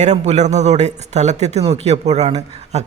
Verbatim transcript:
നേരം പുലർന്നതോടെ സ്ഥലത്തെത്തി നോക്കിയപ്പോഴാണ്